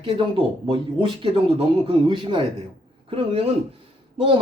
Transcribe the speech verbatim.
개 정도, 뭐 오십 개 정도 넘는 그런 의심을 해야 돼요. 그런 은행은 너무